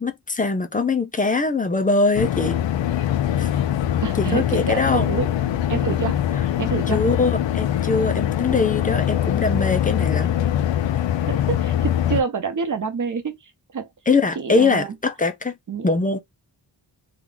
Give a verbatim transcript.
Mít sao mà có mấy con cá mà bơi bơi á chị? Chị có kìa cái đó không? Em thử chưa? Em thử chưa? Chưa, em chưa, em tính đi đó, em cũng đam mê cái này lắm. Chưa mà đã biết là đam mê. Thật. Ý là, chị ý là à, tất cả các bộ môn.